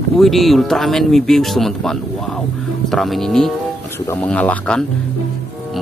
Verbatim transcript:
Widih, Ultraman Mebius teman-teman. Wow, Ultraman ini sudah mengalahkan